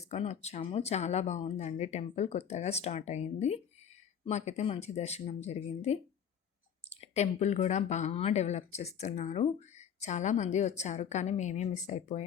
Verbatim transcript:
చేసుకొని వచ్చాము. చాలా బాగుందండి టెంపుల్, కొత్తగా స్టార్ట్ అయింది. మాకైతే మంచి దర్శనం జరిగింది. టెంపుల్ కూడా బాగా డెవలప్ చేస్తున్నారు. చాలామంది వచ్చారు కానీ మేమే మిస్ అయిపోయాం.